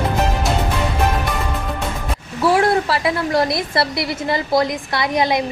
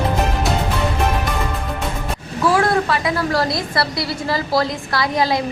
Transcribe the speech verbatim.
గూడూరు పట్టణంలోని sub divisional police కార్యాలయం